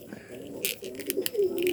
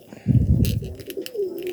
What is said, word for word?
(no speech)